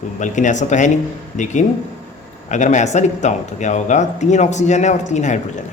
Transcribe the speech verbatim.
तो बल्कि ऐसा तो है नहीं, लेकिन अगर मैं ऐसा लिखता हूँ तो क्या होगा, तीन ऑक्सीजन है और तीन हाइड्रोजन है,